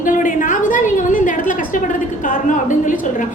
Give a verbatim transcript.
உங்களுடைய நாவு தான் நீங்கள் வந்து இந்த இடத்துல கஷ்டப்படுறதுக்கு காரணம் அப்படின்னு சொல்லி சொல்கிறாங்க.